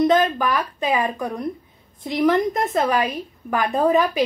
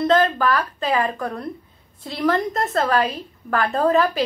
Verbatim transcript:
सुंदर बाग तयार करून श्रीमंत सवाई बांधवराव